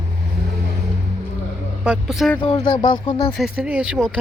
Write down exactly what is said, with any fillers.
Bak bu sefer de orada balkondan sesleniyor ya, şimdi o